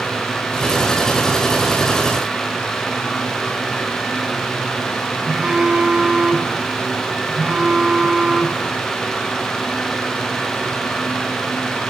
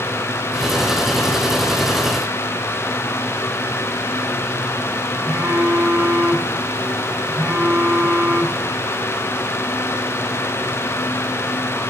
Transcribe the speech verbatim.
(no speech)